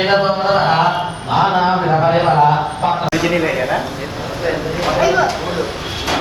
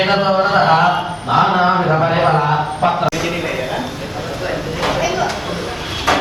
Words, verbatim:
నానా విధ పరిమళ పత్ర